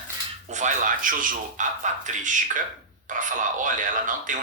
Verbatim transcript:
o vai lá te usou a patrística para falar, olha, ela não tem um